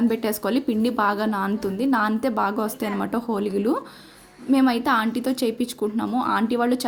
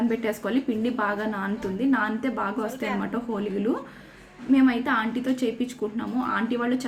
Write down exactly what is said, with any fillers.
పెట్టేసుకోవాలి. పిండి బాగా నానుతుంది, నానితే బాగా వస్తాయి అన్నమాట హోలీలు. మేమైతే ఆంటీతో చేయించుకుంటున్నాము. ఆంటీ వాళ్ళు